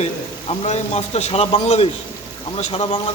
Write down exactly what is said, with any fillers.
আমরা এই মাছটা সারা বাংলাদেশ আমরা সারা বাংলাদেশ